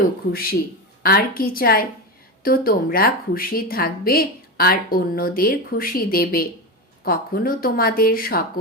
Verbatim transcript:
খুশি, আর কি চাই? তো তোমরা খুশি থাকবে আর অন্যদের খুশি দেবে। কখনো তোমাদের সকল